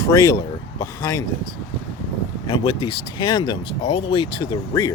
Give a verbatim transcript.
trailer behind it. And with these tandems all the way to the rear,